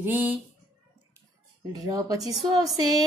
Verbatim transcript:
રી, ર પછી શું આવશે?